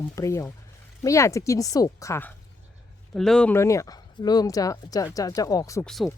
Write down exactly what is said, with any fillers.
มเปรี้ยวไม่อยากจะกินสุกค่ะเริ่มแล้วเนี่ยเริ่มจะจะจะจะออกสุก